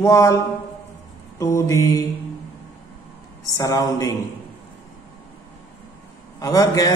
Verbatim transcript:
wall to the surrounding. अगर gas